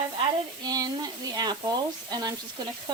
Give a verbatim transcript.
I've added in the apples, and I'm just going to cook